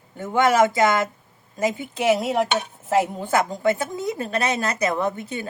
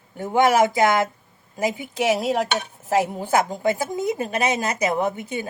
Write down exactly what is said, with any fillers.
หรือว่าเราจะในพริกแกงนี่เราจะใส่หมูสับลงไปสักนิดหนึ่งก็ได้นะแต่ว่าพี่ชื่น